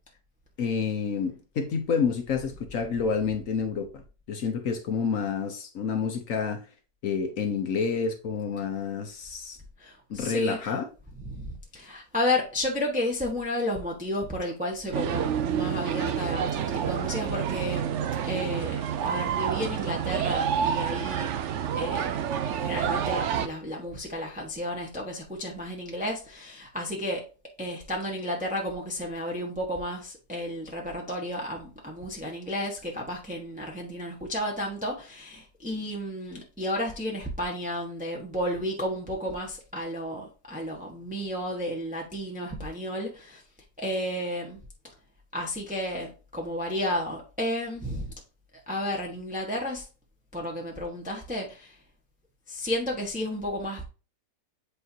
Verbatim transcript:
Eh, ¿qué tipo de música se escucha globalmente en Europa? Yo siento que es como más una música eh, en inglés, como más Sí, relajada. a ver, yo creo que ese es uno de los motivos por el cual soy como más abierta a otros tipos de música, porque, eh, a ver, viví en Inglaterra y ahí eh, generalmente la, la música, las canciones, todo que se escucha es más en inglés, así que eh, estando en Inglaterra como que se me abrió un poco más el repertorio a, a música en inglés, que capaz que en Argentina no escuchaba tanto. Y, y ahora estoy en España, donde volví como un poco más a lo, a lo mío del latino, español. Eh, Así que como variado. Eh, a ver, en Inglaterra, por lo que me preguntaste, siento que sí es un poco más